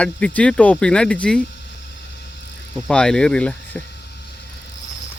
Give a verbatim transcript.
അടിച്ച് ടോപ്പിൽ നിന്ന് അടിച്ച് ഇപ്പോൾ പായൽ കയറിയില്ല.